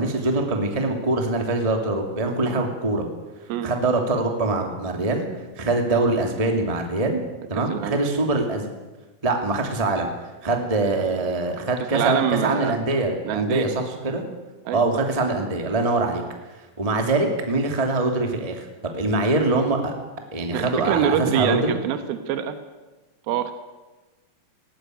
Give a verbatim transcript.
فينيسيوس جونيور كان بيتكلم الكوره السنه اللي فاتت في دوري ابطال اوروبا، بيعمل كل حاجه بالكوره. خد دوري ابطال اوروبا مع مع الريال، خد الدوري الاسباني مع الريال، تمام، خد السوبر الاسباني، لا ما خدش كاس عالم، خد خد كاس عالم كاس عالم للانديه الانديه صح كده؟ اه وخد كاس عالم للانديه، الله ينور عليك. ومع ذلك مين اللي خدها؟ رودري في الاخر. طب المعايير اللي هم يعني خدوا الفكره ان رودري يعني كان في نفس الفرقه فهو